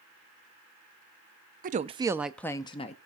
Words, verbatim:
I don't feel like playing tonight.